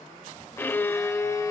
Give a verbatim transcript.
(no speech)